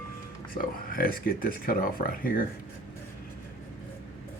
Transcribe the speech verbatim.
So I just get this cut off right here.